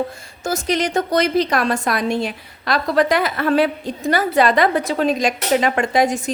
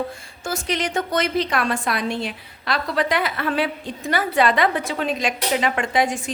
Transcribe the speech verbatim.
तो उसके लिए तो कोई भी काम आसान नहीं है। आपको पता है हमें इतना ज़्यादा बच्चों को निगलेक्ट करना पड़ता है जिसकी